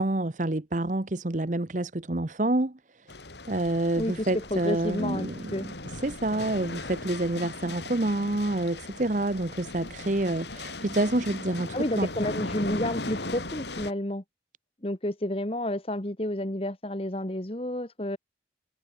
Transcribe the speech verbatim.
enfin les parents qui sont de la même classe que ton enfant. Heu, Oui, vous tout se fait faites, progressivement un hem petit peu. c'est ça, heu, vous faites les anniversaires en commun, heu, et cetera. Donc heu, ça crée, heu puis de toute façon, je vais te dire un Ah oui, truc, donc quand elle commence du lien plus profond finalement. Donc heu, c'est vraiment, heu, s'inviter aux anniversaires les uns des autres, heu